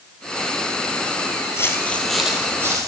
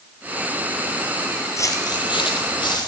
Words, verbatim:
(no speech)